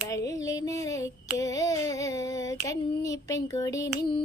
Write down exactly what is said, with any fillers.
പള്ളി നിറയ്ക്ക് കന്നിപ്പെൺകൊടി നിൻ